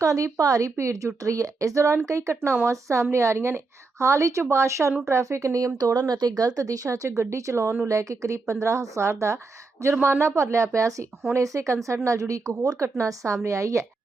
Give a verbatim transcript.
ਦਰਸ਼ਕਾਂ ਦੀ ਭਾਰੀ ਭੀੜ ਜੁਟ ਰਹੀ ਹੈ। ਇਸ ਦੌਰਾਨ ਕਈ ਘਟਨਾਵਾਂ ਸਾਹਮਣੇ ਆ ਰਹੀਆਂ ਨੇ। ਹਾਲ ਹੀ 'ਚ ਬਾਦਸ਼ਾਹ ਨੂੰ ਟ੍ਰੈਫਿਕ ਨਿਯਮ ਤੋੜਨ ਅਤੇ ਗਲਤ ਦਿਸ਼ਾ 'ਚ ਗੱਡੀ ਚਲਾਉਣ ਨੂੰ ਲੈ ਕੇ ਕਰੀਬ ਪੰਦਰਾਂ ਹਜ਼ਾਰ ਦਾ ਜੁਰਮਾਨਾ ਭਰ ਲਿਆ ਪਿਆ ਸੀ। ਹੁਣ ਇਸੇ ਕੰਸਰਟ ਨਾਲ ਜੁੜੀ ਇੱਕ ਹੋਰ ਘਟਨਾ ਸਾਹਮਣੇ ਆਈ ਹੈ।